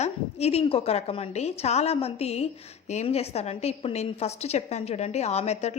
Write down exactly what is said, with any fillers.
ఇది ఇంకొక రకం అండి. చాలామంది ఏం చేస్తారంటే, ఇప్పుడు నేను ఫస్ట్ చెప్పాను చూడండి, ఆ మెథడ్లో